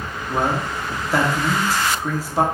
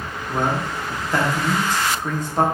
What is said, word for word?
Well, that heat brings back